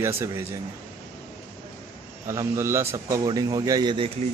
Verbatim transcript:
से भेजेंगे। अल्हम्दुलिल्लाह सबका बोर्डिंग हो गया, ये देख लीजिए।